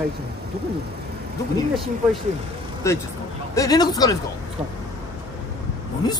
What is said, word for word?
どこにどこにみんな心配してるの。大地ですか。え、連絡つかないですか。つかない。何ですか。